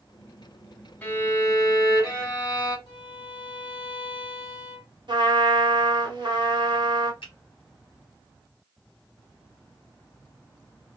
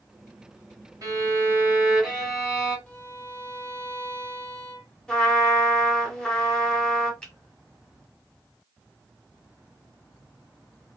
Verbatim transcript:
(no speech)